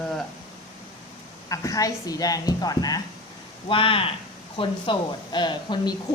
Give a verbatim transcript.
อ่ะไพ่สีแดงนี่ก่อนนะว่าคนโสดเอ่อคนมีคู่